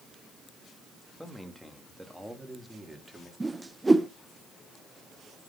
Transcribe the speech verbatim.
Some maintain that all that is needed to make